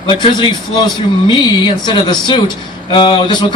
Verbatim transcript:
electricity flows through me instead of the suit, uh, this will